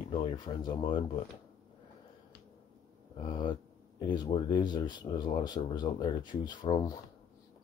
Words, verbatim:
and all your friends on mine, but uh, it is what it is. There's there's a lot of servers out there to choose from.